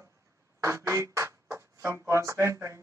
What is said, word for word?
would be some constant time